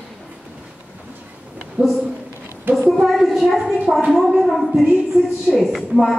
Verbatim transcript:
Выступает участник под номером тридцать шесть.